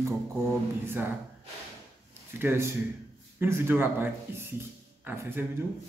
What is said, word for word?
encore bizarre. C'est que une vidéo va apparaître ici. À la fin de cette vidéo,